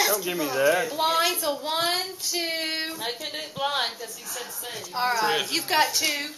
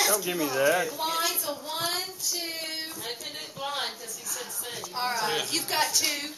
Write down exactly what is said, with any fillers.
Don't give me that. Blind, so one, two. I can do blind because he said sing. All right, you've got two.